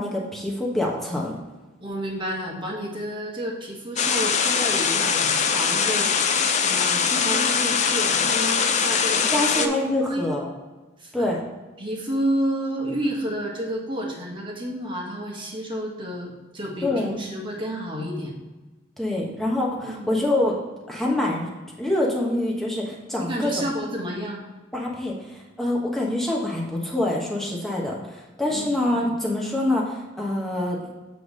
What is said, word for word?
那个皮肤表层。我明白了，把你的这个皮肤是贴在里面，把那个呃激光滤镜器加速它愈合，对。皮肤愈合的这个过程，那个精华它会吸收的就比平时会更好一点。对，然后我就还蛮热衷于就是找各种效果怎么样？搭配，呃，我感觉效果还不错哎，说实在的。但是呢，怎么说呢？呃，